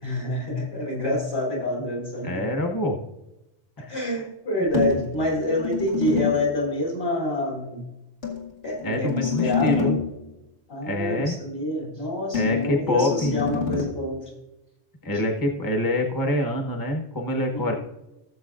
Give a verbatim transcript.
Era engraçado aquela dança, né? Era, pô. Verdade. Mas eu não entendi. Ela é da mesma É do época, mesmo estilo. será? Ah, não É, sabia. Nossa, é não ia K-pop. associar uma coisa com a outra. Ele é, K- ele é coreano, né? Como ele é core- Uhum.